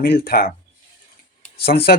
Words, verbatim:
शामिल था। संसद